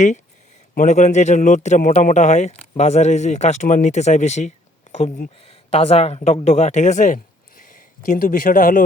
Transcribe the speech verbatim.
মনে করেন যে এটা লতিটা মোটা মোটা হয়, বাজারে কাস্টমার নিতে চায় বেশি, খুব তাজা ডকডকা, ঠিক আছে। কিন্তু বিষয়টা হলো